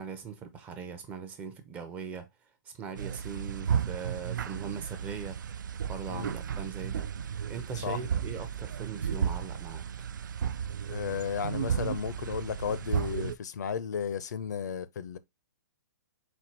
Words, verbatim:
ياسين في البحرية، اسماعيل ياسين في الجوية، اسماعيل ياسين في في مهمة سرية، برضه عمل أفلام زي دي. أنت صح. شايف إيه أكتر فيلم فيهم علق معاك؟ آه، يعني مثلا ممكن اقول لك اودي في اسماعيل ياسين، آه، في ال-